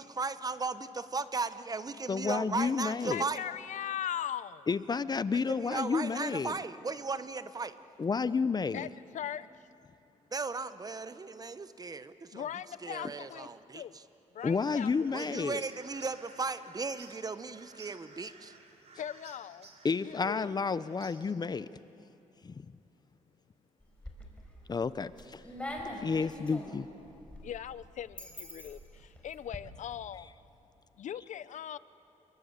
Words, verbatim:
Christ, I'm gonna beat the fuck out of you, and we can so meet up right now to fight. If I got beat up, why you right mad? Now to fight. Where you want to meet at the fight? Why you mad? At the church. Dude, I'm well, man, you scared. You scared ass on, bitch. Why you mad? When you ready to meet up and fight, then you get up me. You scared with bitch. Carry on. If I lost, why you mad? Oh, okay. Man. Yes, Dookie. Yeah, I was telling you to get rid of it. Anyway, um, you can um.